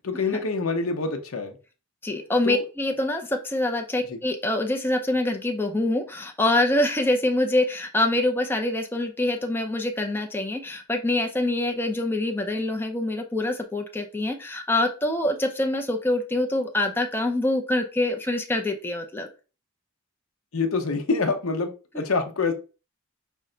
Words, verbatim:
तो कहीं न कहीं हमारे लिए बहुत अच्छा है। जी, और तो मेरे लिए तो ना सबसे ज़्यादा अच्छा है जी, क्योंकि अ, जिस हिसाब से मैं घर की बहू हूँ और जैसे मुझे अ, मेरे ऊपर सारी रिस्पॉन्सिबिलिटी है तो मैं मुझे करना चाहिए। बट नहीं, ऐसा नहीं है कि जो मेरी मदर इन लॉ हैं वो मेरा पूरा सपोर्ट करती हैं। अ, तो जब से मैं सो के उठती हूँ तो आधा काम वो करके फिनिश कर देती है मतलब। ये तो सही है आप मतलब अच्छा आपको